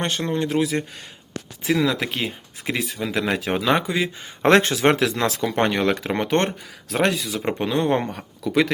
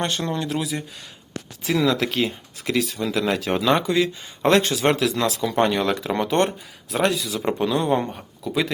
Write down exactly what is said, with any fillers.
Мої шановні друзі, ціни на такі скрізь в інтернеті однакові, але якщо звернетесь до нас в компанію Електромотор, з радістю запропоную вам купити